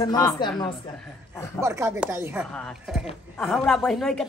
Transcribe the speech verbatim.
नमस्कार नमस्कार बड़का बेटा हमरा बहनोई के